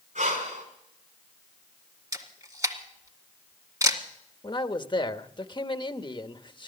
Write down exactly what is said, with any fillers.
When I was there, there came an Indian